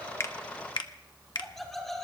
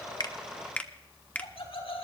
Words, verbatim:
(no speech)